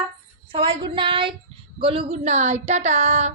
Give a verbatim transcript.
সবাই good night, Golu good night, tata.